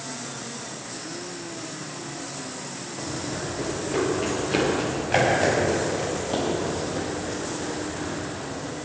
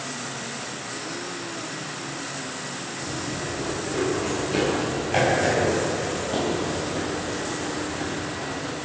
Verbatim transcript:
(no speech)